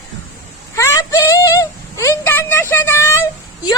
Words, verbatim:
Happy International